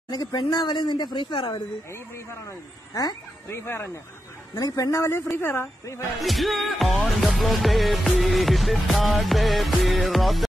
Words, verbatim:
നിനക്ക് പെണ്ണാ വലുത് നിന്റെ ഫ്രീ ഫയറാ വലുത്? ഫ്രീ ഫയർ തന്നെ. നിനക്ക് പെണ്ണാ വലുത് ഫ്രീ ഫയറാ? Free fire.